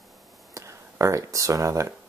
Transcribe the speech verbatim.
Alright, so now that